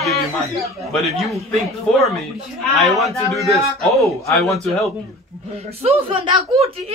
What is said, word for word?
give you money. But if you think for me, I want to do this. Oh, I want to help you.